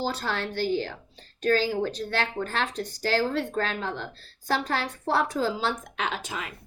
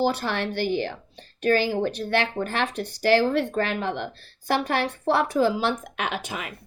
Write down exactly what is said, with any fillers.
four times a year, during which Zack would have to stay with his grandmother, sometimes for up to a month at a time.